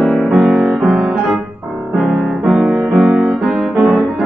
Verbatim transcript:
(no speech)